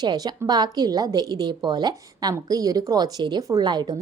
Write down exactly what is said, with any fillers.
ശേഷം ബാക്കിയുള്ള ഇതേപോലെ നമുക്ക് ഈ ഒരു ക്രോച്ച് ഏരിയ ഫുള്ളായിട്ടൊന്ന്